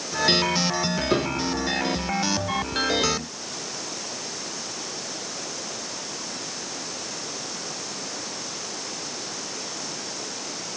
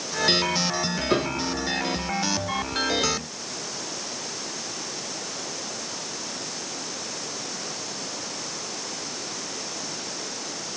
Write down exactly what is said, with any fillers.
(no speech)